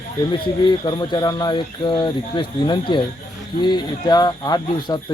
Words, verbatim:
M S C B कर्मचाऱ्यांना एक request विनंती आहे की येत्या आठ दिवसात